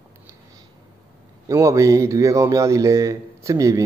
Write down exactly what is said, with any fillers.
因为为杜月高苗的嘞，这边边